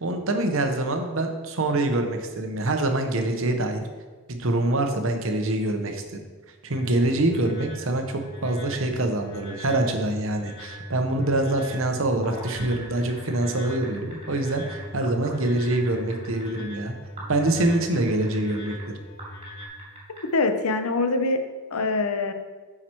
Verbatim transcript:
Bunu tabii ki de her zaman ben sonrayı görmek isterim. Yani her zaman geleceğe dair bir durum varsa ben geleceği görmek isterim. Çünkü geleceği görmek sana çok fazla şey kazandırır her açıdan yani. Ben bunu biraz daha finansal olarak düşünüyorum. Daha çok finansala yoruyorum. O yüzden her zaman geleceği görmek diyebilirim ya. Bence senin için de geleceği görmektir. Evet, evet, yani orada bir, eee